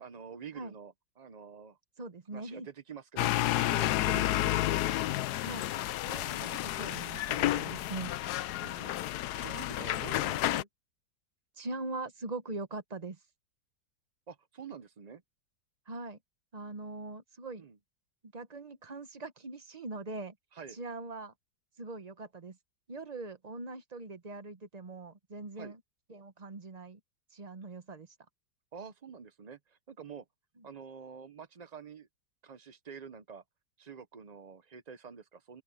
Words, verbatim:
あのウィグルの、はい、あのそうですね、話が出てきますけど。治安はすごく良かったです。あ、そうなんですね。はい。あの、すごい、うん。逆に監視が厳しいので、はい。治安はすごい良かったです。夜、女一人で出歩いてても、全はい。然危険を感じない治安の良さでした。ああ、そうなんですね。なんかもう、あの、街中に監視しているなんか、中国の兵隊さんですか、そん